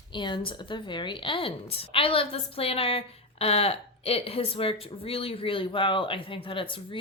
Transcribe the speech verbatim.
and the very end. I love this planner. Uh, it has worked really, really well. I think that it's really